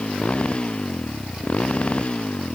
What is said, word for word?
(no speech)